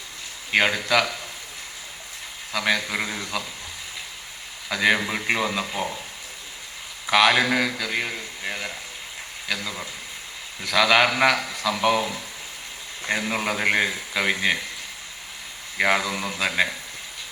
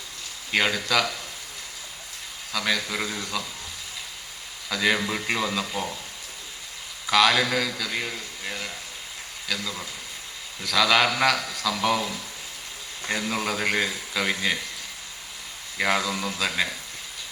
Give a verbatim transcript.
ഈ അടുത്ത സമയത്തൊരു ദിവസം അദ്ദേഹം വീട്ടിൽ വന്നപ്പോൾ കാലിന് ചെറിയൊരു വേദന എന്ന് പറഞ്ഞു. ഒരു സാധാരണ സംഭവം എന്നുള്ളതിൽ കവിഞ്ഞ് യാതൊന്നും തന്നെ